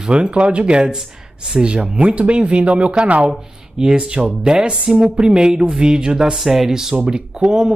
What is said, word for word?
Ivan Cláudio Guedes, seja muito bem-vindo ao meu canal e este é o décimo primeiro vídeo da série sobre como